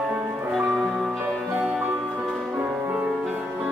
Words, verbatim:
(no speech)